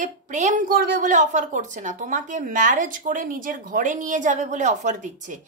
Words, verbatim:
প্রেম করবে বলে অফার করছে না, তোমাকে ম্যারেজ করে নিজের ঘরে নিয়ে যাবে বলে অফার দিচ্ছে।